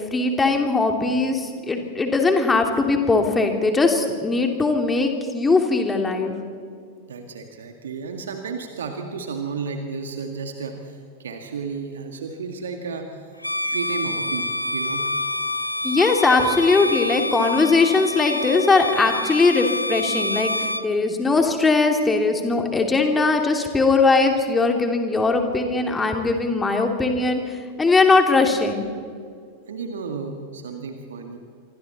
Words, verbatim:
free time hobbies, it, it doesn't have to be perfect. They just need to make you feel alive. That's exactly. And sometimes talking to someone like this, uh, just uh, casually, also feels like a free time hobby, you know. Yes, absolutely. Like conversations like this are actually refreshing. Like there is no stress, there is no agenda, just pure vibes. You're giving your opinion, I'm giving my opinion, and we are not rushing. And you know something fun?